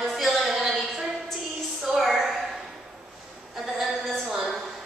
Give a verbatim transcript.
I feel like I'm gonna be pretty sore at the end of this one.